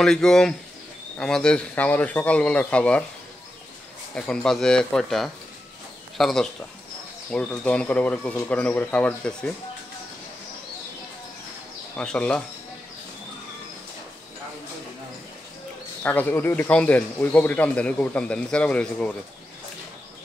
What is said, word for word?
আসসালামাইকুম আমাদের খামারে সকালবেলার খাবার এখন বাজে কয়টা সাড়ে দশটা গরুটার দহন করে পরে গোসল করানোর পরে খাবার দিতেছি মাশাআল্লাহ কাকা ওটি ওটি খাওয়ান দেন ওই গোবরটি টান দেন ওই গোবর টান দেন সেরা বলে হয়েছে গোবরে